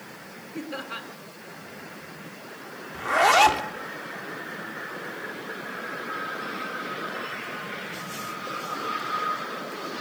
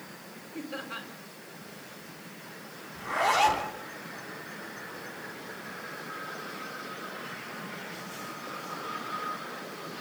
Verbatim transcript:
(no speech)